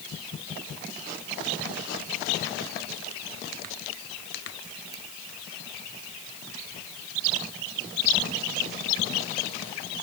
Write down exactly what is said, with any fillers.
(no speech)